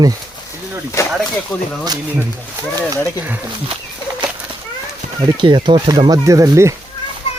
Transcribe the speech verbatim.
ಅಡಿಕೆಯ ತೋಟದ ಮಧ್ಯದಲ್ಲಿ